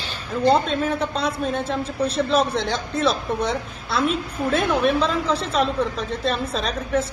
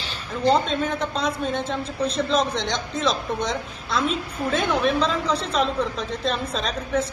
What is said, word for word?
आनी हो पेमेंट आतां पांच म्हयन्याचे आमचे पयशे ब्लॉक जाले टील ऑक्टोबर. आमी फुडें नोव्हेंबरान कशें चालू करपाचें तें आमी सराक रिक्वेस्ट